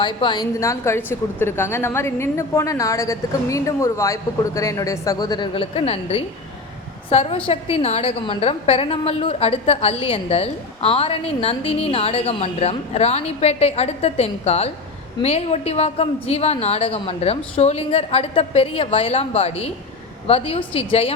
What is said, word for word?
வாய்ப்பு ஐந்து நாள் கழித்து கொடுத்துருக்காங்க. இந்த மாதிரி நின்று போன நாடகத்துக்கு மீண்டும் ஒரு வாய்ப்பு கொடுக்குற என்னுடைய சகோதரர்களுக்கு நன்றி. சர்வசக்தி நாடக மன்றம், பெரணமல்லூர் அடுத்த அல்லியந்தல், ஆரணி நந்தினி நாடக மன்றம், ராணிப்பேட்டை அடுத்த தென்கால், மேல் ஒட்டிவாக்கம் ஜீவா நாடக மன்றம், ஷோலிங்கர் அடுத்த பெரிய வயலாம்பாடி, வதியூர் ஸ்ரீ ஜெயம்